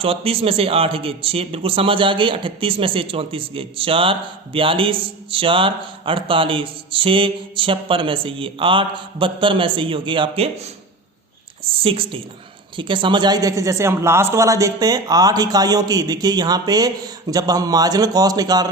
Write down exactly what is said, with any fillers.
चौंतीस में से आठ गए छः, बिल्कुल समझ आ गई। अठतीस में से चौंतीस गए चार, बयालीस चार, अड़तालीस छः, छप्पन में से ये आठ, बहत्तर में से ये हो गए आपके सिक्सटीन। ठीक है, समझ आई। देखिए जैसे हम लास्ट वाला देखते हैं, आठ इकाइयों की, देखिए यहाँ पे जब हम मार्जिनल कॉस्ट निकाल